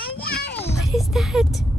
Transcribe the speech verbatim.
What is that?